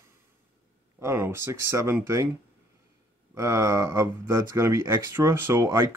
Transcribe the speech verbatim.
I don't know, six, seven thing uh, of that's going to be extra. So I